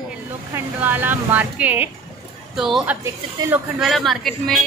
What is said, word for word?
लोखंड वाला मार्केट। तो अब देख सकते हैं लोखंड वाला मार्केट में